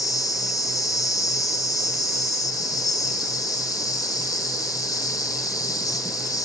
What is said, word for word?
(no speech)